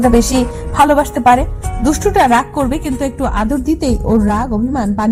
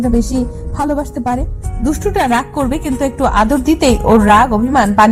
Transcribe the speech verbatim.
বেশি ভালোবাসতে পারে। দুষ্টুটা রাগ করবে, কিন্তু একটু আদর দিতেই ওর রাগ অভিমান